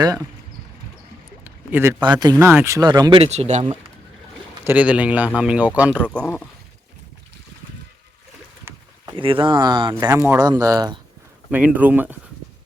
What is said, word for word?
இது பார்த்தீங்கன்னா ஆக்சுவலாக ரம்பிடிச்சு டேமு தெரியுது இல்லைங்களா, நம்ம இங்கே உட்காண்ட்ருக்கோம். இதுதான் டேமோட அந்த மெயின் ரூமு.